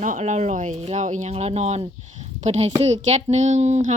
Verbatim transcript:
เนาะเราลอยเราอีหยังเรานอนเพิ่นให้ซื้อแก๊สนึง